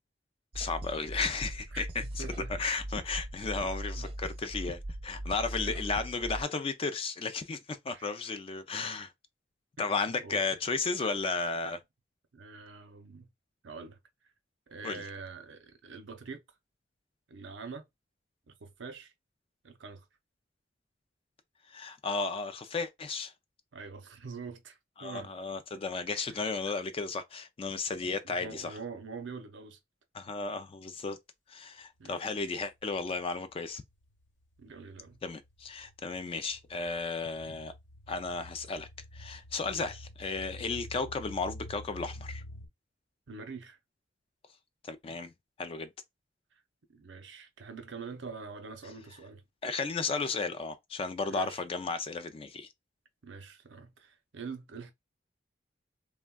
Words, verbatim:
صعب قوي ده. ده عمري ما فكرت فيها. انا اعرف اللي, اللي عنده جناحات ما بيطيرش، لكن ما اعرفش اللي. طب عندك هو تشويسز ولا؟ آم، هقول لك. قول. آه، البطريق، النعامة، الخفاش، الكنغر. اه اه خفاش. ايوه مظبوط. اه اه اه تصدق ما جاش في دماغي الموضوع ده قبل كده، صح؟ انه من الثدييات ما عادي، هو ما صح؟ هو ما هو بيولد اصلا. اه اه بالظبط. طب مم. حلو، دي حلو والله، معلومة كويسة. جميل أوي. تمام. تمام ماشي. آه انا هسألك سؤال سهل. آه إيه الكوكب المعروف بالكوكب الاحمر؟ المريخ. تمام حلو جدا. ماشي، تحب تكمل انت ولا ولا انا سؤال انت سؤال؟ آه، خليني اساله سؤال اه عشان برضه اعرف ماشي. اجمع اسئله في دماغي. ماشي تمام. ايه ال-